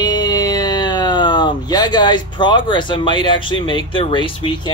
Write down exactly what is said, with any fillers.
Damn. Yeah, guys, progress. I might actually make the race weekend